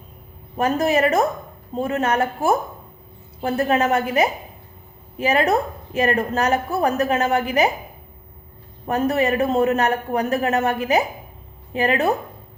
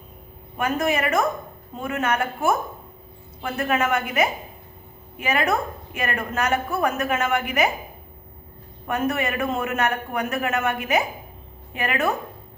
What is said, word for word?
ಒಂದು ಎರಡು ಮೂರು ನಾಲ್ಕು ಒಂದು ಗಣವಾಗಿದೆ. ಎರಡು ಎರಡು ನಾಲ್ಕು ಒಂದು ಗಣವಾಗಿದೆ. ಒಂದು ಎರಡು ಮೂರು ನಾಲ್ಕು ಒಂದು ಗಣವಾಗಿದೆ. ಎರಡು